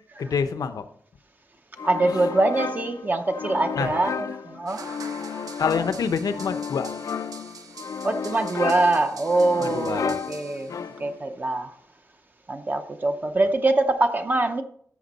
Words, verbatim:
Gede semangkok? Ada dua-duanya sih, yang kecil ada. Nah, oh. Kalau yang kecil biasanya cuma dua. Oh, cuma dua. Oh, oke, oke, okay. okay, baiklah. Nanti aku coba. Berarti dia tetap pakai manik.